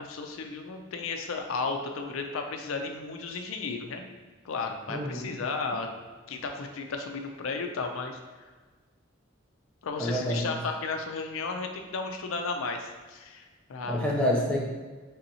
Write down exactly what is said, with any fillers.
construção civil não tem essa alta tão grande para precisar de muitos engenheiros, né? Claro, vai Uhum. precisar, quem está construindo, está subindo o prédio e tal, mas para É você se verdade. destacar aqui na sua região, a gente tem que dar uma estudada a mais. É Pra... verdade. Isso tem